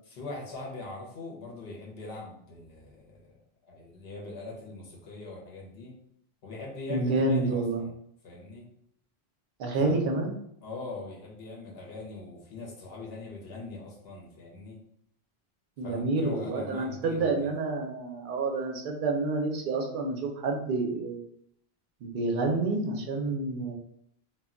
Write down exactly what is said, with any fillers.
في واحد صاحبي اعرفه برضه بيحب يلعب آه، اللي هي بالآلات الموسيقية والحاجات دي، وبيحب يعمل جامد أغاني والله. أصلا، فاهمني؟ ف اغاني كمان. اه بيحب يعمل أغاني، وفي ناس صحابي تانية بتغني أصلا، فاهمني؟ فأنا ممكن جميل أبقى والله. ده انا أجمعك بيهم تصدق ان وكده. انا اه ده انا تصدق ان انا نفسي اصلا اشوف حد بيغني، عشان